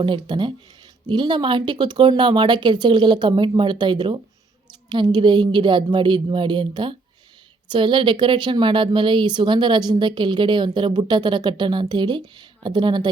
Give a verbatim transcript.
ಇರ್ತಾನೆ. ಇಲ್ಲಿ ನಮ್ಮ ಆಂಟಿ ಕೂತ್ಕೊಂಡು ನಾವು ಮಾಡೋ ಕೆಲಸಗಳಿಗೆಲ್ಲ ಕಮೆಂಟ್ ಮಾಡ್ತಾಯಿದ್ರು, ಹಂಗಿದೆ ಹಿಂಗಿದೆ ಅದು ಮಾಡಿ ಇದು ಮಾಡಿ ಅಂತ. ಸೊ ಎಲ್ಲ ಡೆಕೋರೇಷನ್ ಮಾಡಾದಮೇಲೆ ಈ ಸುಗಂಧರಾಜದಿಂದ ಕೆಳಗಡೆ ಒಂಥರ ಬುಟ್ಟ ಥರ ಕಟ್ಟೋಣ ಅಂಥೇಳಿ ಅದನ್ನು ನಾನು